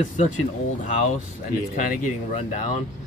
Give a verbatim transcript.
It's such an old house and yeah. It's kind of getting run down.